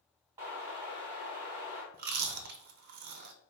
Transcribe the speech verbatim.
(no speech)